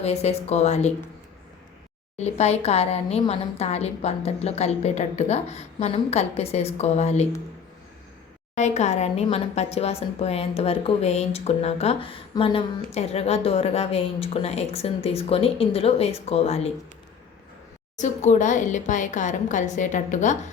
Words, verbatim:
వేసేసుకోవాలి. ఎల్లిపాయ కారాన్ని మనం తాలింపు అంతట్లో కలిపేటట్టుగా మనం కలిపేసేసుకోవాలి. ఎల్లిపాయ కారాన్ని మనం పచ్చివాసన పోయేంత వరకు వేయించుకున్నాక మనం ఎర్రగా దోరగా వేయించుకున్న ఎగ్స్ని తీసుకొని ఇందులో వేసుకోవాలి. ఎగ్స్ కూడా ఎల్లిపాయ కారం కలిసేటట్టుగా